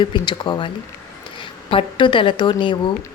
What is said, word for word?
నిరూపించుకోవాలి. పట్టుదలతో నీవు